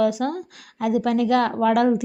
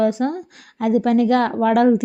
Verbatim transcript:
కోసం అది పనిగా వడలు